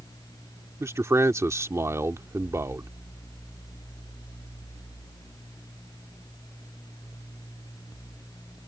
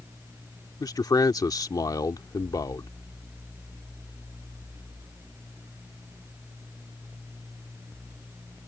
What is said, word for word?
Mister Francis smiled and bowed.